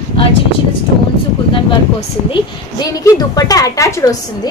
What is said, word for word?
చిన్న చిన్న stones kundan work వస్తుంది. దీనికి దుపట్టా అటాచ్డ్ వస్తుంది.